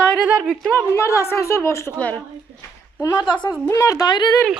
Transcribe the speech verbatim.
Daireler büyük ihtimal bunlar da asansör boşlukları. Bunlar da asansör. Bunlar dairelerin